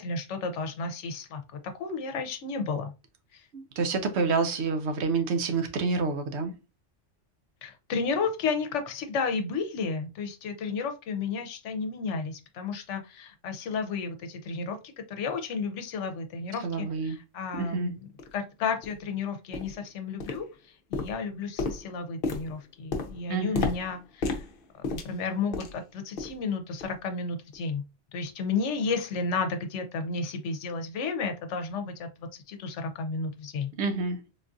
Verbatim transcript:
или что-то должна съесть сладкого. Такого у меня раньше не было. То есть это появлялось и во время интенсивных тренировок, да? Тренировки, они, как всегда, и были. То есть э, тренировки у меня, считай, не менялись, потому что а, силовые вот эти тренировки, которые я очень люблю, силовые тренировки, Силовые. а, Мгм. кар- кардиотренировки я не совсем люблю, и я люблю с- силовые тренировки. И они у Мгм. меня, э, например, могут от двадцати минут до сорока минут в день. То есть мне, если надо где-то мне себе сделать время, это должно быть от двадцати до сорока минут в день. Мгм.